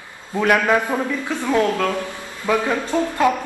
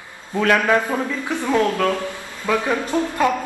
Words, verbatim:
Bulem'den sonra bir kızım oldu. Bakın çok tatlı.